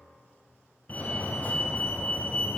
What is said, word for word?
(no speech)